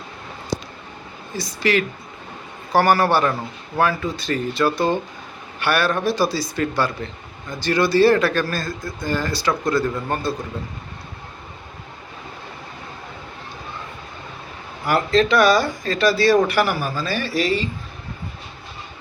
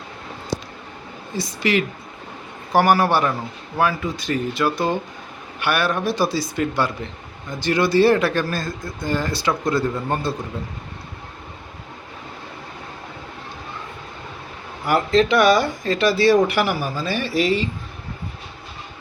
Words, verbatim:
Speed কমানো বাড়ানো one two three, যত হায়ার হবে তত স্পিড বাড়বে। জিরো দিয়ে এটাকে আপনি স্টপ করে দেবেন, বন্ধ করবেন। আর এটা এটা দিয়ে ওঠানামা, মানে এই